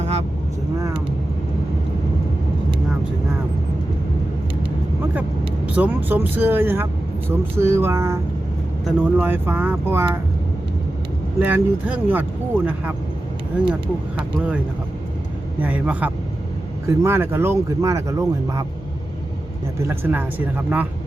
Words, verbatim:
ครับสวยงามสวยงามสวยงามมันกับสมสมซื้อนะครับสมซื้อว่าถนนลอยฟ้าเพราะว่าแลนอยู่เทิงยอดผู้นะครับเทิงยอดผู้ขักเลยนะครับเนี่ยเห็นไหมครับขึ้นมาแล้วก็ลงขึ้นมาแล้วก็ลงเห็นไหมครับเนี่ยเป็นลักษณะสินะครับเนาะ